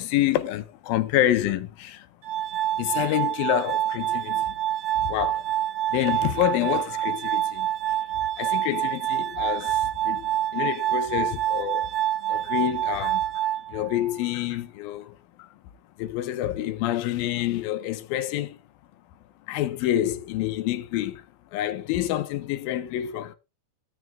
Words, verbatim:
See, uh, comparison, the silent killer of creativity. Wow. Then before then, what is creativity? I see creativity as the you know the process of of being um innovative, you know, the process of imagining, you know, expressing ideas in a unique way, right? Doing something differently from